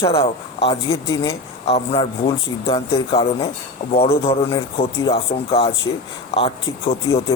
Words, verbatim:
এছাড়াও আজকের দিনে আপনার ভুল সিদ্ধান্তের কারণে বড় ধরনের ক্ষতির আশঙ্কা আছে, আর্থিক ক্ষতি হতে